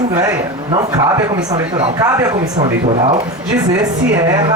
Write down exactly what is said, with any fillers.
Não cabe à comissão eleitoral. Cabe à comissão eleitoral dizer se é